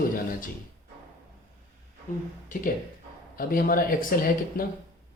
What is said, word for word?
हो जाना चाहिए। ठीक है, अभी हमारा एक्सेल है कितना,